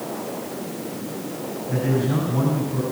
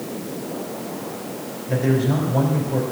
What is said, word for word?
that there is not one report